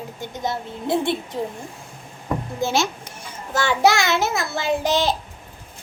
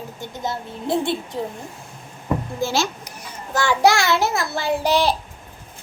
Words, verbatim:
എടുത്തിട്ട് ഇതാ വീണ്ടും തിരിച്ചു വന്നു. ഇങ്ങനെ അതാണ് നമ്മളുടെ